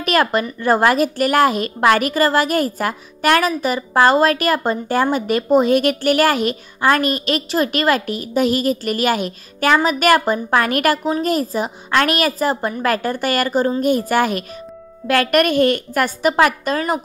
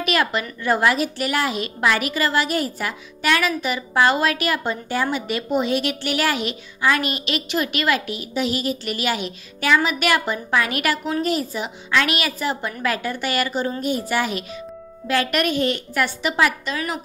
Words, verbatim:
आपण रवा घेतलेला आहे, बारीक रवा घ्यायचा। त्यानंतर पाव वाटी आपण त्यामध्ये पोहे घेतलेले आहे आणि एक छोटी वाटी दही घेतलेली आहे। त्यामध्ये आपण पाणी टाकून घ्यायचं आणि याचं आपण बॅटर तयार करून घ्यायचं आहे। बॅटर हे जास्त पातळ नको